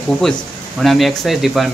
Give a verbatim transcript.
खूपच म्हणजे आम्ही एक्साईज डिपार्टमेंट